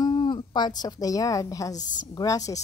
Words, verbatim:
Some parts of the yard has grasses